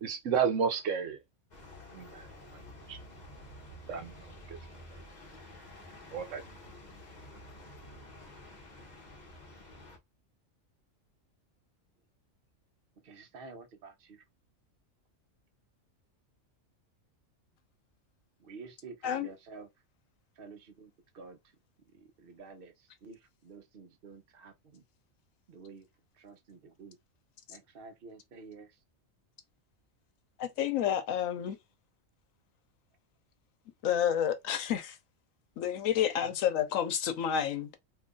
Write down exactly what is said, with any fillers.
it's, that's more scary than getting what I Okay, Sister, what about you? Will you still find um, yourself fellowshipping with God regardless if those things don't happen the way you trust in the do? Like five years, ten years? I think that um the the immediate answer that comes to mind